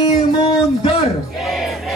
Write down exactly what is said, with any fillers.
Mundur!